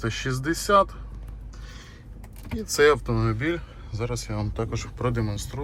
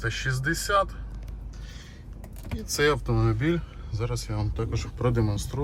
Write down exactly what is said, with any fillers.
шістдесят. І цей автомобіль зараз я вам також продемонструю.